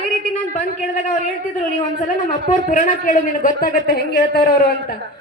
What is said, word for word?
ಅದೇ ರೀತಿ ನಾನು ಬಂದ್ ಕೇಳಿದಾಗ ಅವ್ರು ಹೇಳ್ತಿದ್ರು, ನೀವು ಒಂದ್ಸಲ ನಮ್ಮ ಅಪ್ಪವ್ರ ಪುರಾಣ ಕೇಳು, ನಿನಗೆ ಗೊತ್ತಾಗತ್ತೆ ಹೆಂಗ್ ಹೇಳ್ತಾರ ಅವರು ಅಂತ.